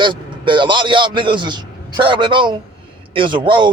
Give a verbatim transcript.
that's, that a lot of y'all niggas is traveling on is a road